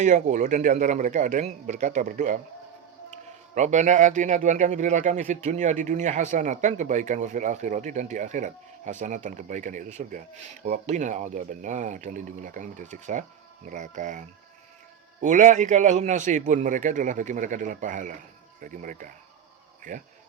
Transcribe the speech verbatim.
yang puluh dan di antara mereka ada yang berkata berdoa, Rabbana atina, Tuhan kami berilah kami fit dunya, di dunia hasanatan kebaikan, wa fil akhirati, dan di akhirat hasanatan kebaikan, yaitu surga, wa qina adzabannar, dan lindungilah kami dari siksa neraka. Ulaika lahum nasibun, mereka adalah bagi mereka adalah pahala bagi mereka, ya.